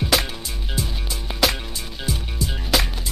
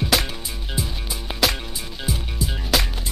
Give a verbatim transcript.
(no speech)